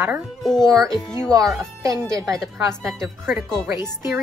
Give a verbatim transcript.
matter, or if you are offended by the prospect of critical race theory,